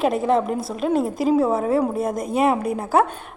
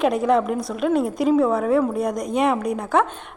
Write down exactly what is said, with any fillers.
கிடைக்கல அப்படின்னு சொல்லிட்டு நீங்கள் திரும்பி வரவே முடியாது. ஏன் அப்படின்னாக்கா